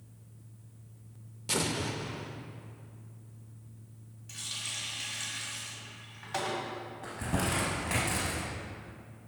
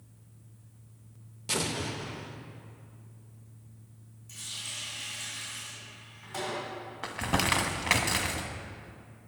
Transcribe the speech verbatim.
(no speech)